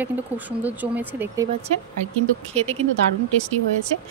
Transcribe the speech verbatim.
কিন্তু খুব সুন্দর জমেছে দেখতেই পাচ্ছেন, আর কিন্তু খেতে কিন্তু দারুণ টেস্টি হয়েছে।